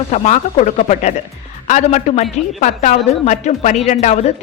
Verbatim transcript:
இலவசமாக கொடுக்கப்பட்டது. அது மட்டுமன்றி பத்தாவது மற்றும் பனிரெண்டாவது